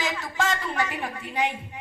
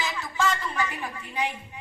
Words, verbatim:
Patong na tinagdinay.